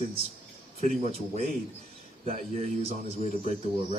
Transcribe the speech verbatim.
since pretty much weighed that year. He was on his way to break the world record.